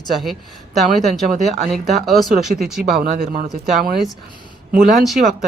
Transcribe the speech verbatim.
आहे, त्यामुळे त्यांच्यामध्ये अनेकदा असुरक्षिततेची भावना निर्माण होते. त्यामुळेच मुलांशी वागताना